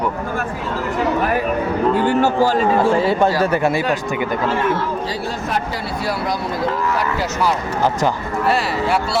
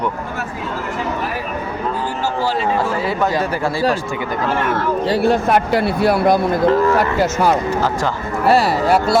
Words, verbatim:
বিভিন্ন কোয়ালিটির গরু। এই পাশ দিয়ে দেখান, এই পাশ থেকে দেখান। এগুলো চারটা নিচ্ছি আমরা, মনে করি চারটা ষাঁড়। আচ্ছা, হ্যাঁ, এক লাখ